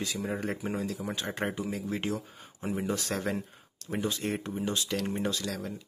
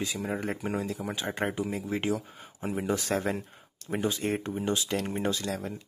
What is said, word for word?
be similar, let me know in the comments. I try to make video on Windows seven, Windows eight, Windows ten, Windows eleven,